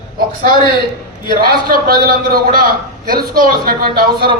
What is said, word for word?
ఒకసారి ఈ రాష్ట్ర ప్రజలందరూ కూడా తెలుసుకోవాల్సినటువంటి అవసరం